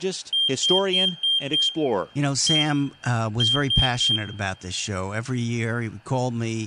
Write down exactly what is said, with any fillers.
Just historian and explorer. You know, Sam uh, was very passionate about this show. Every year he would call me